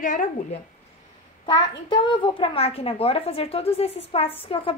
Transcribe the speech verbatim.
a agulha. Tá? Então, eu vou pra máquina agora fazer todos esses passos que eu acabei